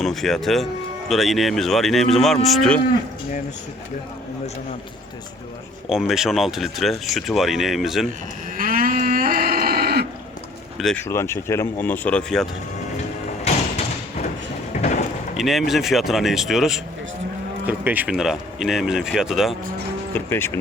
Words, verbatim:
Onun fiyatı. Burada ineğimiz var. İneğimizin var mı sütü? İneğimiz sütlü. on beş on altı litre sütü var. on beş on altı litre sütü var ineğimizin. Bir de şuradan çekelim. Ondan sonra fiyat. İneğimizin fiyatına ne istiyoruz? kırk beş bin lira. İneğimizin fiyatı da kırk beş bin.